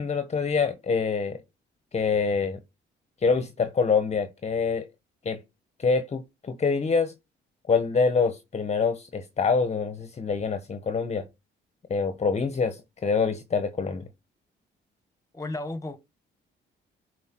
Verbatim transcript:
el otro día eh, que quiero visitar Colombia. ¿Qué, qué, qué tú, tú qué dirías? ¿Cuál de los primeros estados, no no sé si le digan así en Colombia, eh, o provincias que debo visitar de Colombia? Hola Hugo,